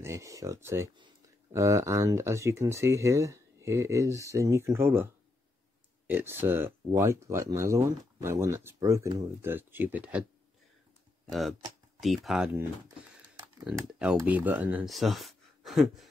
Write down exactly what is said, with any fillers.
ish, I'd say. Uh, and as you can see here, here is a new controller. It's uh, white like my other one, my one that's broken with the stupid head uh, D-pad and, and L B button and stuff.